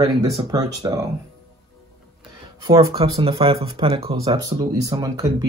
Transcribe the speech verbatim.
regarding this approach though. Four of Cups and the Five of Pentacles. Absolutely, someone could be